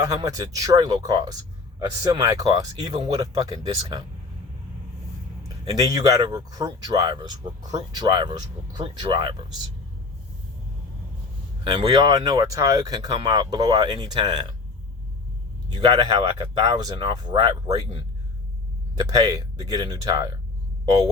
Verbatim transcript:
how much a trailer costs, a semi costs, even with a fucking discount. And then you got to recruit drivers, recruit drivers, recruit drivers. And we all know a tire can come out, blow out anytime. You got to have like a thousand off R A T rating to pay to get a new tire. Or